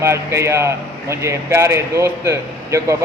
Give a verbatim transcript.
कई आहे मुंहिंजे प्यारे दोस्त जेको